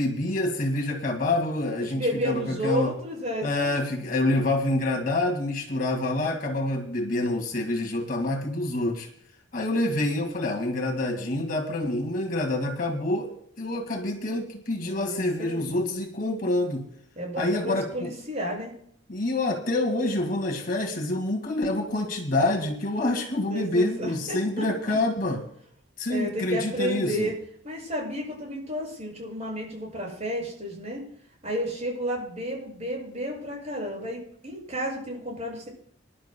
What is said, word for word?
bebia, a cerveja acabava, a gente Bebia ficava com aquela... Outros, é. É, eu levava o engradado, misturava lá, acabava bebendo cerveja de outra marca e dos outros. Aí eu levei, eu falei, ah, um engradadinho dá pra mim. O meu engradado acabou, eu acabei tendo que pedir lá cerveja aos outros e ir comprando. É bom aí agora policiar, né? E eu até hoje eu vou nas festas, eu nunca levo a quantidade que eu acho que eu vou beber, eu sempre acaba. Você é, acredita nisso? Mas sabia que eu também tô assim, ultimamente eu vou para festas, né? Aí eu chego lá, bebo, bebo, bebo pra caramba. Aí em casa eu tenho comprado